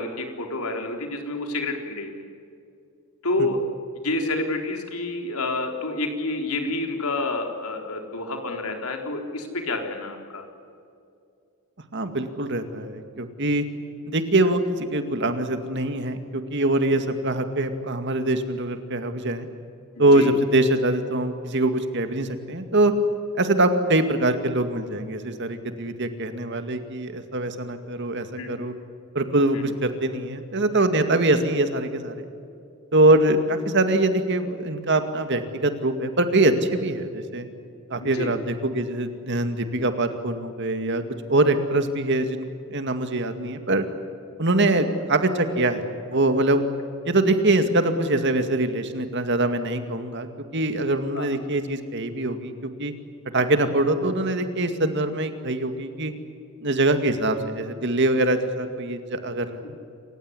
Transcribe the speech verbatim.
उनकी एक photo viral हुई थी जिसमें वो सिगरेट पी रही थी। तो हुँ। ये सेलिब्रिटीज़ की अ, तो एक ये ये भी उनका अ अ, दोहापन रहता है, तो इस पे क्या कहना है आपका? हाँ, बिल्कुल रहता है क्योंकि देखिए वो किसी के गुलाम ऐसे तो नहीं है क्योंकि और ये सबका हक है हमारे देश में तो अगर कहा भी जाए, तो जब से जी। देश आज़ाद है तो हम किसी को कुछ कह भी नहीं सकते हैं। तो ऐसे तो आपको कई प्रकार के लोग मिल जाएँगे, ऐसी सारी गतिविधियाँ कहने वाले कि ऐसा-वैसा ना करो, ऐसा हुँ। करो, पर खुद वो कुछ हुँ। करते नहीं हैं। ऐसे तो नेता भी ऐसे ही है सारे के सारे। तो और काफ़ी सारे ये देखिए इनका अपना व्यक्तिगत रूप है, पर कई अच्छे भी हैं। जैसे काफ़ी अगर आप जी। देखोगे जैसे अ, दीपिका पादुकोण हो गए या कुछ और एक्ट्रेस भी है जिनके नाम मुझे याद नहीं है, पर उन्होंने काफ़ी अच्छा किया है। वो मतलब ये तो देखिए इसका तो कुछ ऐसे-वैसे रिलेशन इतना ज़्यादा मैं नहीं कहूँगा क्योंकि अगर उन्होंने हाँ। देखिए ये चीज़ कही भी होगी क्योंकि पटाखे ना फोड़ो, तो उन्होंने देखिए इस संदर्भ में कही होगी कि जगह के हिसाब से, जैसे दिल्ली वगैरह जैसा कोई ज अगर